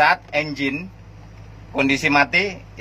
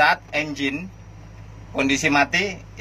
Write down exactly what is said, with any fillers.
Start engine, kondisi mati.